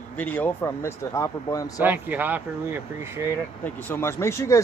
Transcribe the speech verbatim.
video from Mister Hopper Boy himself. Thank you, Hopper. We appreciate it. Thank you so much. Make sure you guys